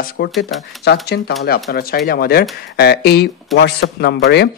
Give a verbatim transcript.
করতে চাচ্ছেন তাহলে আপনারা চাইলে আমাদের এই হোয়াটসঅ্যাপ নাম্বারে